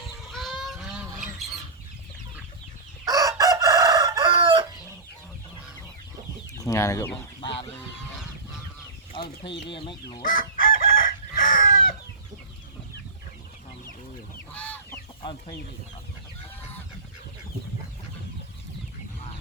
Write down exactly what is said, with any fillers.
Nhà này gấp ba lư ơ phi đi mấy lúa ơ phi đi